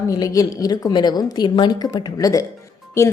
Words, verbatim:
நிலையில் இருக்கும் எனவும் தீர்மானிக்கப்பட்டுள்ளது. இந்த